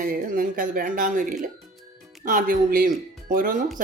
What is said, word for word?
നിങ്ങൾക്കത് വേണ്ടാന്നൊരിയിൽ ആദ്യം ഉള്ളിയും ഓരോന്നും